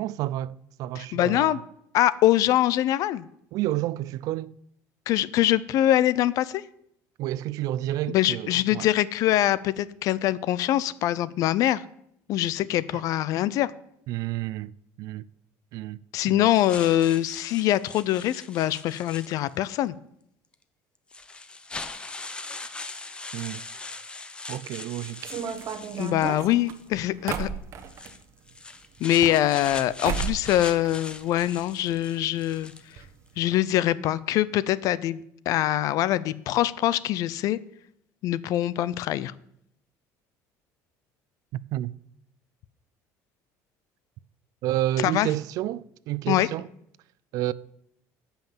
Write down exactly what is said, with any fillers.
Non, ça va, ça va Bah super non. bien. Ah, aux gens en général? Oui, aux gens que tu connais. Que je, que je peux aller dans le passé? Oui, est-ce que tu leur dirais Ben, je, que... je ne Ouais. dirais que à peut-être quelqu'un de confiance, par exemple ma mère, où je sais qu'elle pourra rien dire. Hmm, hmm, hmm. Sinon, euh, s'il y a trop de risques, bah, je préfère le dire à personne. Hmm. Ok, logique. C'est moins fort dans Bah place. oui. Mais euh, en plus, euh, ouais, non, je, je, je le dirai pas. Que peut-être à des, à, voilà, des proches proches qui, je sais, ne pourront pas me trahir. Hmm. Euh, Ça Une va? question, une Oui. question. Euh,